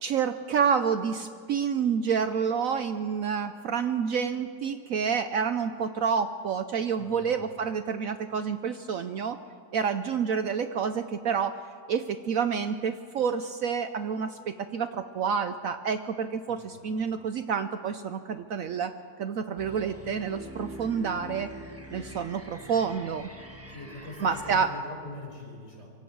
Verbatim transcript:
cercavo di spingerlo in frangenti che erano un po' troppo, cioè io volevo fare determinate cose in quel sogno e raggiungere delle cose che però effettivamente forse avevo un'aspettativa troppo alta. Ecco perché forse spingendo così tanto poi sono caduta nel caduta tra virgolette, nello sprofondare nel sonno profondo. Che che Ma questo ti toglie stia proprio energie, diciamo.